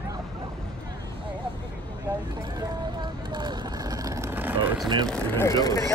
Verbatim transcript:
Oh, it's an, an Angelus.